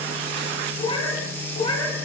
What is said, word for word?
(no speech)